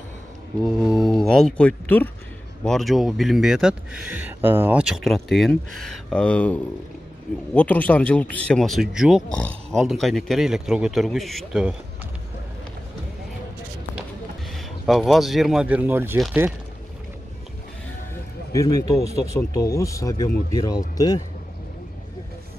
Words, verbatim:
алып коюптур. Бар жогу билинбей атат. Ачык турат деген. Отуруштардын жылытуу системасы жок. Алдыңкы айнектери электро көтөргүч. ВАЗ жыйырма бир ноль жети бир миң тогуз жүз токсон тогуз, объему бир алты.